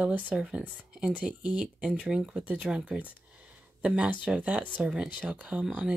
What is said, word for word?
fellow servants, and to eat and drink with the drunkards. The master of that servant shall come on a